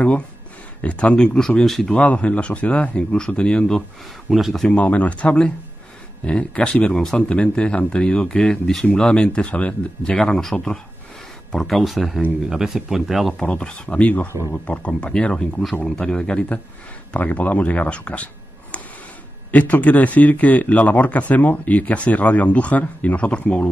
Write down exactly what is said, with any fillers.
estando incluso bien situados en la sociedad, incluso teniendo una situación más o menos estable, eh, casi vergonzantemente han tenido que disimuladamente saber llegar a nosotros por cauces en, a veces puenteados por otros amigos o por compañeros, incluso voluntarios de Cáritas, para que podamos llegar a su casa. Esto quiere decir que la labor que hacemos y que hace Radio Andújar y nosotros como voluntarios